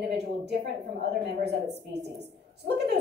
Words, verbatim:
individual different from other members of its species. So look at those